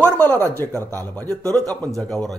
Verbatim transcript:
वर मला राज्य करता आलं पाहिजे, तरच आपण जगावर